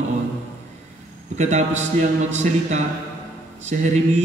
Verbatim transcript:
Pagkatapos niyang magsalita, si Jeremias